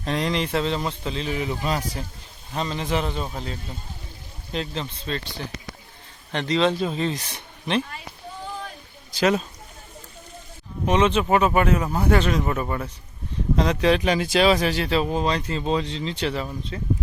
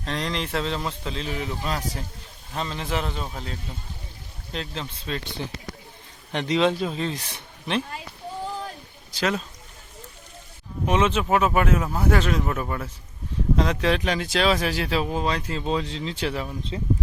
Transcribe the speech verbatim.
અને એની હિસાબે તો મસ્ત લીલું લીલું ઘાસ છે. સામે નજારો જો ખાલી એકદમ એકદમ સ્વીટ છે. આ દિવાલ જો કેવી નહીં. ચલો ઓલો જો ફોટો પાડી ઓલા માથે ચડીને ફોટો પાડે છે. અને અત્યારે એટલા નીચે આવ્યા છે હજી તો અહીંથી બહુ નીચે જવાનું છે.